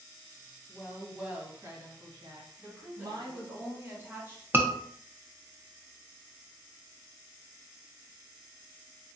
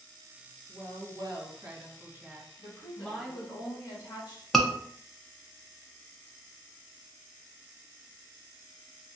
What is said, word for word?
"Well, well," cried Uncle Jack. "The princess mine was only attached..."